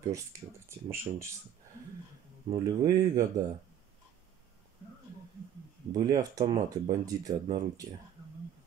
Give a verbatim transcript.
перстки, вот эти мошенничества. Нулевые года были автоматы, бандиты однорукие.